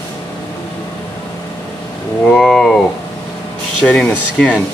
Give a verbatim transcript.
Whoa, shedding the skin.